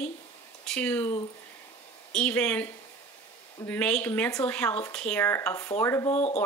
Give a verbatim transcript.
to even make mental health care affordable or